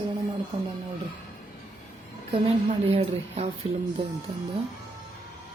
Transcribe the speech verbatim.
ಮಾಡ್ಕೊಂಡ ನೋಡ್ರಿ. ಕಮೆಂಟ್ ಮಾಡಿ ಹೇಳ್ರಿ ಯಾವ ಫಿಲ್ಮ್ದು ಅಂತಂದು.